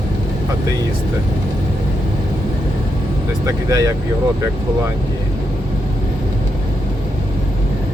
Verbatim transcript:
атеїсти. Десь так іде, як в Європі, як в Голландії.